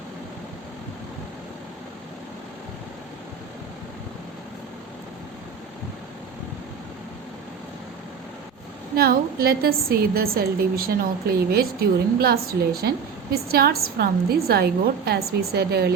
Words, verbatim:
Now let us see the cell division or cleavage during blastulation, which starts from the zygote as we said earlier.